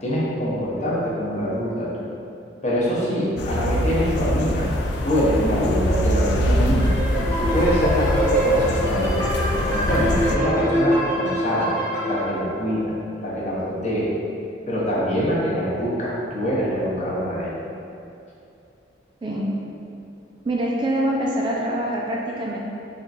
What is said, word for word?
tienes que comportarte como la adulta. Pero eso sí, a la vez que eres su amiga, tú eres el adulto y ella es una niña. Tú puedes ser las dos cosas a la vez. Bueno, tú eres la persona responsable, la que la cuida, la que la protege, pero también la que la educa. Tú eres la educadora de ella. Sí. Mira, es que debo empezar a trabajar prácticamente.